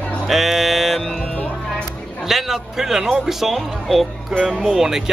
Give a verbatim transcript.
Eh, Lennart Pyllen Augustsson och Monica